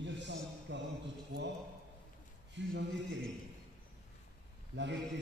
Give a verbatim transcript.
mille neuf cent quarante-trois fut une année terrible. La répression